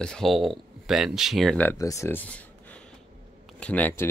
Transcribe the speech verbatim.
this whole bench here that this is connected